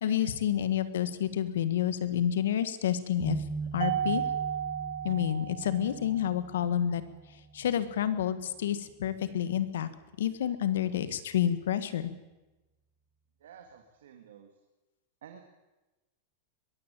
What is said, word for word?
Have you seen any of those YouTube videos of engineers testing F R P? I mean, it's amazing how a column that should have crumbled stays perfectly intact even under the extreme pressure. Yes, I've seen those. And